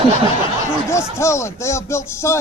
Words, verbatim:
Through this talent, they have built shine.